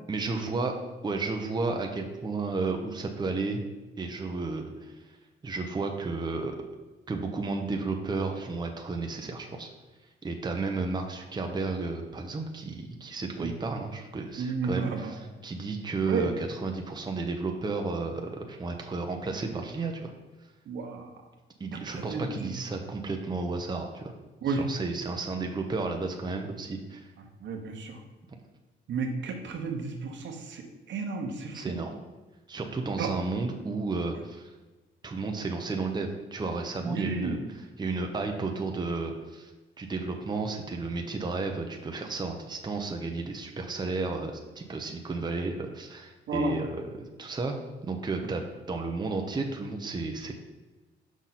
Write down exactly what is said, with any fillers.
Mais je vois, ouais, je vois à quel point euh, où ça peut aller et je, euh, je vois que, que beaucoup moins de développeurs vont être nécessaires, je pense. Et tu as même Mark Zuckerberg, euh, par exemple, qui, qui sait de quoi il parle, hein, je trouve que c'est quand même, Hmm, qui dit que euh, ouais. quatre-vingt-dix pour cent des développeurs euh, vont être remplacés par l'I A, tu vois. Waouh. Il, je pense pas qu'il dise ça complètement au hasard, tu vois. Genre, Oui, c'est c'est un, c'est un développeur à la base quand même aussi. oui, bien sûr. Mais quatre-vingt-dix pour cent, c'est énorme, c'est C'est fou. énorme. Surtout dans un Dans- monde où euh, tout le monde s'est lancé dans le dev. Tu vois, récemment, il y a une, Oui, il y a une hype autour de, du développement. C'était le métier de rêve. Tu peux faire ça en distance, gagner des super salaires, euh, type Silicon Valley, euh, et voilà. euh, tout ça. Donc, euh, t'as- dans le monde entier, tout le monde s'est s'est